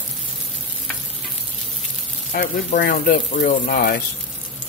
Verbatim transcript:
Alright, we browned up real nice.